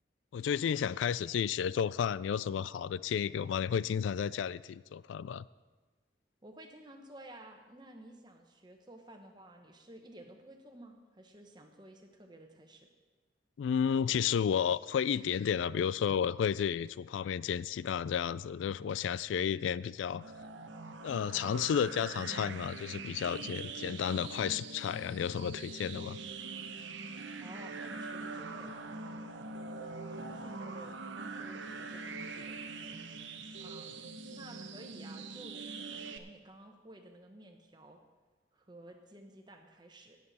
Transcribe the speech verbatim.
我最近想开始自己学做饭，你有什么好的建议给我吗？你会经常在家里自己做饭吗？我会经常做呀。那你想学做饭的话，你是一点都不会做吗？还是想做一些特别的菜式？嗯，其实我会一点点的，比如说我会自己煮泡面、煎鸡蛋这样子，就是我想学一点比较呃常吃的家常菜嘛，就是比较简简单的快速菜啊，你有什么推荐的吗？哦，那你学一点点的话，呃，可能是没有没有太多的经验。嗯，那可以呀，就可能从你刚刚会的那个面条和煎鸡蛋开始。